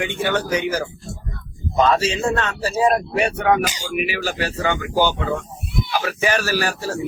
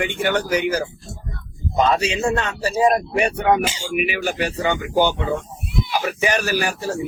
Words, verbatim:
வெடிக்கிற அளவுக்கு வெறி வரும். அது என்னன்னா அந்த நேரம் பேசுறோம், நம்ம ஒரு நினைவுல பேசுறோம், அப்படி கோவப்படுறோம். அப்புறம் தேர்தல் நேரத்துல